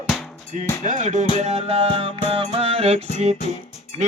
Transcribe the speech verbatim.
ती नडव्याला मामा रक्षिती